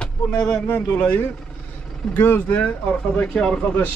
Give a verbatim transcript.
Bu nedenden dolayı gözle arkadaki arkadaş